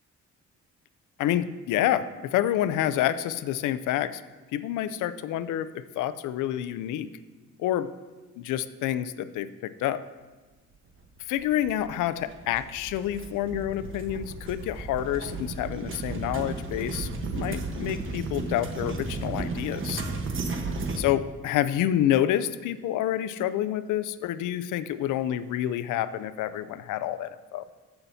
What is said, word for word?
I mean, yeah, if everyone has access to the same facts, people might start to wonder if their thoughts are really unique or just things that they've picked up. Figuring out how to actually form your own opinions could get harder since having the same knowledge base might make people doubt their original ideas. So, have you noticed people already struggling with this, or do you think it would only really happen if everyone had all that info?